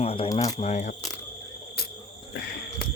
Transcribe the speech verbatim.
อะไรมากมายครับ